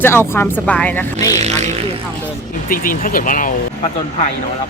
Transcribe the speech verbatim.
จะเอาความสบายนะคะนี่อันนี้คือทางเดินจริงๆถ้าเกิดว่าเราผจญภัยเนาะเรา